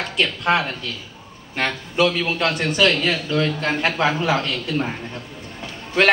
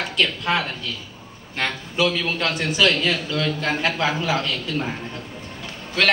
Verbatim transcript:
เก็บผ้าทันทีนะโดยมีวงจรเซ็นเซอร์อย่างเงี้ยโดยการแอดวานซ์ของเราเองขึ้นมานะครับ